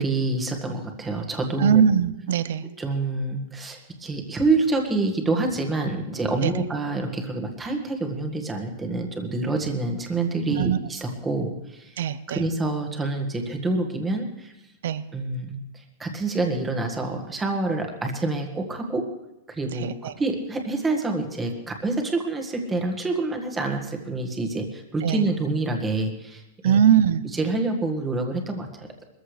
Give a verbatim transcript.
이 있었던 것 같아요. 저도 음 네네. 좀 이렇게 효율적이기도 하지만 이제 네네. 업무가 이렇게 그렇게 막 타이트하게 운영되지 않을 때는 좀 늘어지는 측면들이 음. 있었고 네 네. 그래서 저는 이제 되도록이면 네. 음 같은 시간에 일어나서 샤워를 아침에 꼭 하고 네 그리고 네. 커피 회 회사에서 이제 가 회사 출근했을 때랑 출근만 하지 않았을 뿐이지 이제 네. 루틴은 동일하게 예 음. 유지를 하려고 노력을 했던 것 같아요.